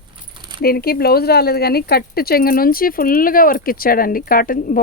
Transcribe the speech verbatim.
దీనికి బ్లౌజ్ రాలేదు కానీ కట్ చెంగు నుంచి ఫుల్గా వర్క్ ఇచ్చాడండి కాటన్